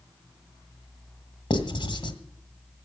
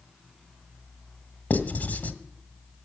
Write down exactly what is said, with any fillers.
(no speech)